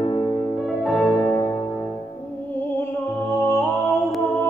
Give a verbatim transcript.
(no speech)